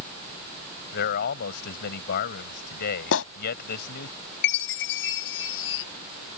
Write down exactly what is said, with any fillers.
There are almost as many barrooms today, yet this new